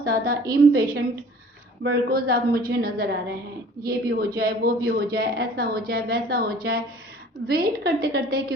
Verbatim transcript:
ज़्यादा impatient workers आप मुझे नज़र आ रहे हैं। ये भी हो जाए, वो भी हो जाए, ऐसा हो जाए, वैसा हो जाए, वेट करते करते